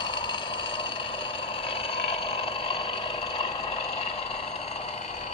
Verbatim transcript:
(no speech)